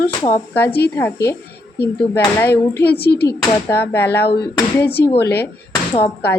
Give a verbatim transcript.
সব কাজই থাকে, কিন্তু বেলায় উঠেছি ঠিক কথা, বেলা উঠেছি বলে সব কাজ